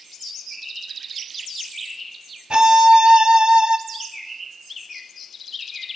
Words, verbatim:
(no speech)